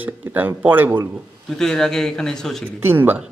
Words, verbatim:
যেটা আমি পরে বলবো। তুই তো এর আগে এখানে এসেও ছিলি তিনবার।